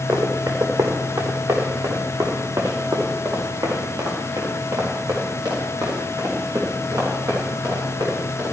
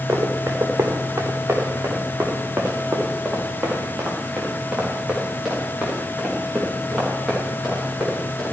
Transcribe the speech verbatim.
(no speech)